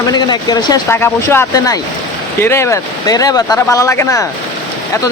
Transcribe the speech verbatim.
এখানে একেবারে শেষ, টাকা পয়সা হাতে নাই। কে রে তেরে তারা ভালো লাগে না।